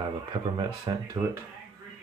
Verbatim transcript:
I have a peppermint scent to it.